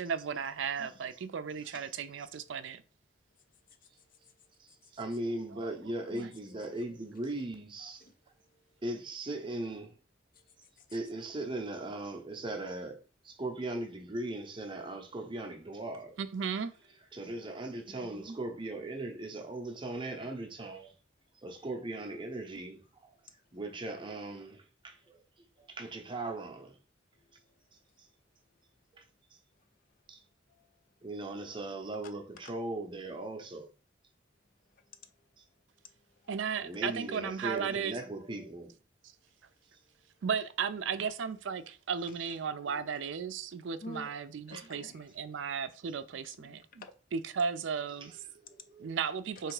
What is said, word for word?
of what I have. Like, people are really trying to take me off this planet. I mean, but your eight that eight degrees, it's sitting it, it's sitting in a um it's at a scorpionic degree and it's in a um, scorpionic dwarf. Mm-hmm. So there's an undertone of Scorpio energy, it's an overtone and undertone of scorpionic energy with your um with your Chiron. You know, and it's a level of control there also. And I, Maybe I think when I'm highlighted, with people. But I'm, I guess I'm like illuminating on why that is with my Venus placement and my Pluto placement because of not what people